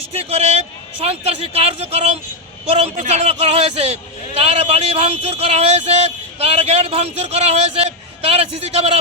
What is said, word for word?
সৃষ্টি করে সন্ত্রাসী কার্যক্রম করম পরিচালনা করা হয়েছে। তার বাড়ি ভাঙচুর করা হয়েছে, তার গেট ভাঙচুর করা হয়েছে, তার সিসি ক্যামেরা